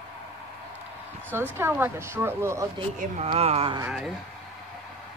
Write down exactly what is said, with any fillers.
So it's kind of like a short little update in my